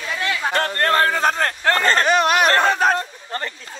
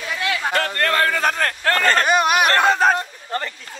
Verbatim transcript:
ए भाई ने साथ रे ए भाई अबे